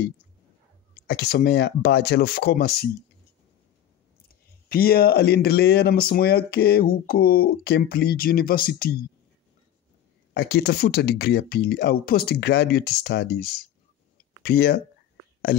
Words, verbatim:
akisomea Bachelor of Commerce. Pia aliendelea na masomo yake huko Cambridge University akitafuta degree ya pili au postgraduate studies. Pia